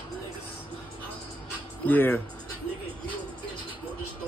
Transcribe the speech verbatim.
Yeah.